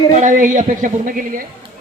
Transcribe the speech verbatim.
यही अपेक्षा पूर्ण केलेली आहे.